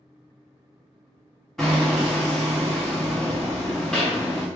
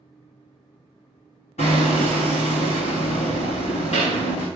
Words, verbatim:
(no speech)